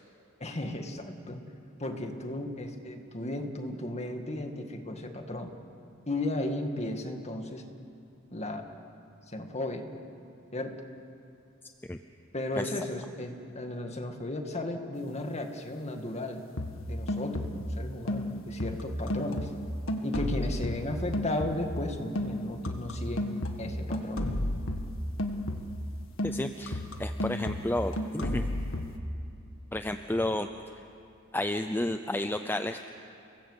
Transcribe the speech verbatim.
Exacto, porque tú, es, eh, tú en tu, tu mente identificó ese patrón. Y de ahí empieza entonces la xenofobia, ¿cierto? Sí. Pero es eso, es, Exacto. es- la xenofobia sale de una reacción natural de nosotros como seres humanos, de ciertos patrones, y que quienes se ven afectados después son quienes no, no siguen ese patrón. Sí, sí. Es por ejemplo, por ejemplo, hay, hay locales